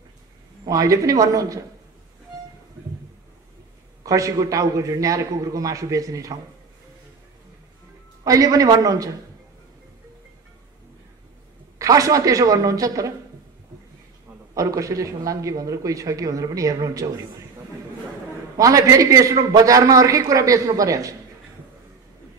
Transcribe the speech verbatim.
उहाँले पनि भन्नुहुन्छ खसीको टाउको झुन्ड्याएर कुकुरको मासु बेच्ने ठाउँ। अहिले पनि भन्नुहुन्छ, खासमा त्यसो भन्नुहुन्छ, तर अरू कसैले सुन्लान् कि भनेर कोही छ कि भनेर पनि हेर्नुहुन्छ वरिपरि। उहाँलाई फेरि बेच्नु, बजारमा अर्कै कुरा बेच्नु परेको छ।